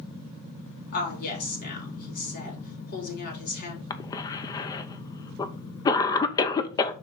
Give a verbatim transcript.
Ah, yes, now, he said, holding out his hand.